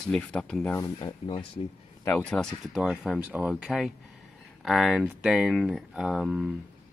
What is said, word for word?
lift up and down uh, nicely. That will tell us if the diaphragms are okay. And then um,